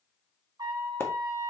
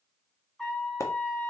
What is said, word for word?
(no speech)